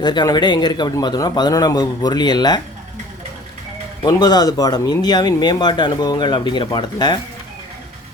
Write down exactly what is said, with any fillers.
இதற்கான விடை எங்கே இருக்குது அப்படின்னு பார்த்தோம்னா பதினொன்றாம் வகுப்பு பொருளியலில் ஒன்பதாவது பாடம் இந்தியாவின் மேம்பாட்டு அனுபவங்கள் அப்படிங்கிற பாடத்தில்